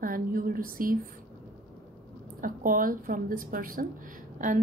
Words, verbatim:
and you will receive a call from this person, and